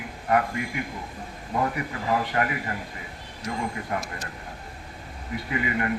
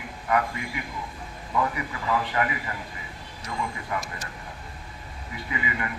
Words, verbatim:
आपबीती को बहुत ही प्रभावशाली ढंग से लोगों के सामने रखा। इसके लिए